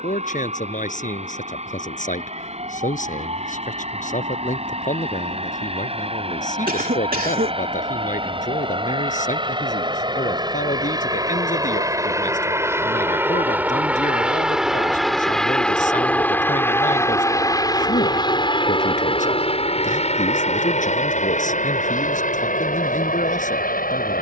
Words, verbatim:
or chance of my seeing such a pleasant sight." So saying, he stretched himself at length upon the ground, that he might not only see the sport the better, but that he might enjoy the merry sight at his ease. "I will follow thee to the ends of the earth, good master, and neither herd a dun deer in all the forest but shall know the sound of the twang of my bowstring." "Surely," quoth he to himself, "that is Little John's voice, and he is talking in anger also. But when